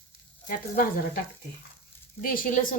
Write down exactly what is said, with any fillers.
यातच भाजायला टाकते. देशी लसूण